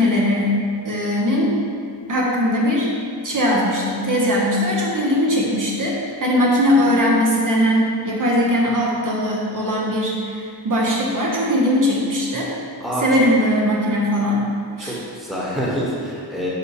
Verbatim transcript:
makinelerinin hakkında bir şey yazmıştım, tez yazmıştım ve çok ilgimi çekmişti. Hani makine öğrenmesi denen yapay zekanın alt dalı olan bir başlık var. Çok ilgimi çekmişti. Aa, severim böyle makine falan. Çok güzel.